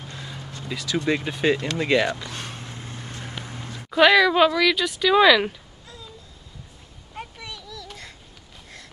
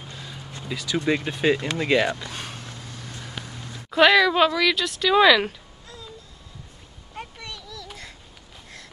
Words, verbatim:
He's too big to fit in the gap. Claire, what were you just doing?